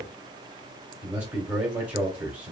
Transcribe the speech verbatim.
You must be very much altered, sir.